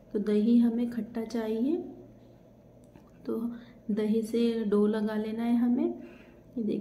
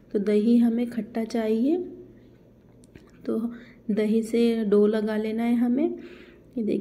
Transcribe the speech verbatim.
तो दही हमें खट्टा चाहिए, तो दही से डो लगा लेना है हमें। ये देखिए